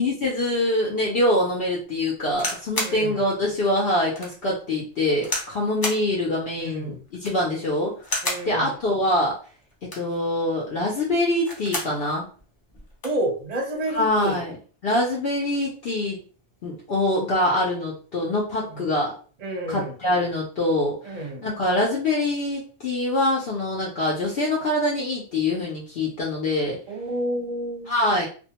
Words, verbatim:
気にせず、ね、量を飲めるっていうか、その点が私は、はい、助かっていて、カモミールがメイン一番でしょ。で、あとは、えっと、ラズベリーティーかな。お、ラズベリーティー。はい。ラズベリーティーをがあるのと、のパックが買ってあるのと、なんかラズベリーティーは、そのなんか女性の体にいいっていう風に聞いたので、はい。